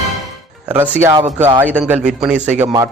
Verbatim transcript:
ரஷ்யாவுக்கு ஆயுதங்கள் விற்பனை செய்ய மாட்டார்.